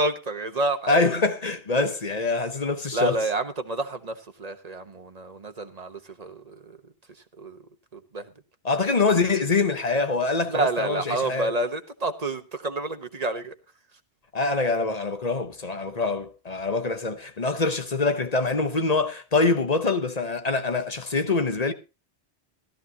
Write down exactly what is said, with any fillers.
اكتر يا صح. ايوه بس يعني انا حسيت نفس لا لا يا الشخص. عم، طب ما ضحى بنفسه في الاخر يا عم، ون- ونزل مع لوسيفر وتش- واتبهدل. اعتقد ان هو زي زي من الحياه، هو قال لك لا خلاص لا طالما لا مش هعيش حرام بقى، الحياه. لا انت تقعد تخلي بالك بتيجي عليك. انا انا انا انا بكرهه بصراحه، انا بكرهه قوي، انا بكره سام من اكتر الشخصيات اللي أنا كرهتها، مع انه المفروض ان هو طيب وبطل، بس انا انا انا شخصيته بالنسبه لي